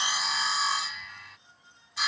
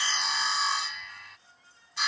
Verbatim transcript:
(no speech)